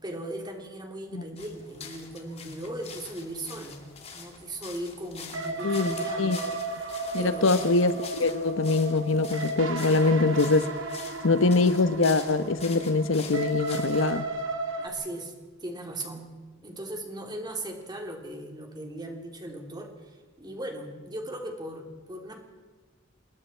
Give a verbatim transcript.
pero él también era muy independiente y cuando murió él quiso vivir solo, no quiso ir con ningún sí, sí. Era toda su vida viviendo también, imagino, con su esposo solamente, entonces si no tiene hijos ya esa independencia la tiene bien arraigada. Así es, tiene razón. Entonces no, él no acepta lo que, lo que había dicho el doctor y bueno, yo creo que por, por una